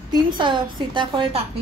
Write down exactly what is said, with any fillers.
तीन सीताफळ टाकली